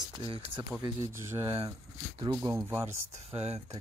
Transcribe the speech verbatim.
Chcę powiedzieć, że drugą warstwę